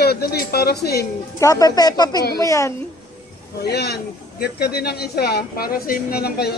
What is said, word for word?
Dali, para same. Kape Peppa Pig mo yan. O yan, get ka din ng isa, para same na lang kayo.